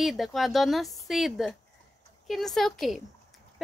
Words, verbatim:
com a dona Cida, que não sei o que.